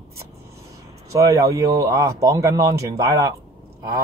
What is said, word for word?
所以又要啊綁緊安全帶啦。